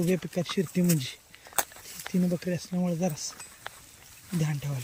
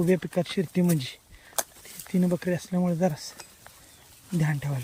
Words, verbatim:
उभ्या पिकात शिरते म्हणजे तीन बकरी असल्यामुळे जरास ध्यान ठेवायला.